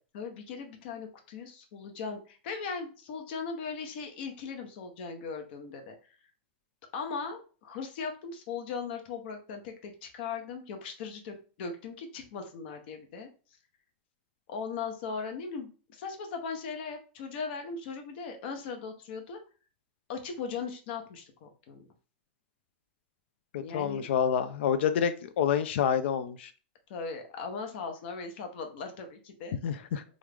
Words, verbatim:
Böyle bir kere bir tane kutuyu solucan ve yani solucana böyle şey irkilirim solucan gördüğümde de. Ama hırs yaptım solucanları topraktan tek tek çıkardım. Yapıştırıcı dök- döktüm ki çıkmasınlar diye bir de. Ondan sonra ne bileyim saçma sapan şeyler yap. Çocuğa verdim. Çocuk bir de ön sırada oturuyordu. Açıp ocağın üstüne atmıştı korktuğunda. Kötü olmuş Yani valla. Hoca direkt olayın şahidi olmuş. tabii ama sağ olsunlar beni satmadılar tabii ki de.